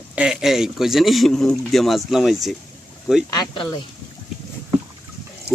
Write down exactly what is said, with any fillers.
এই কই জানি মুখ দিয়ে মাছ নামাইছে কই একটা লই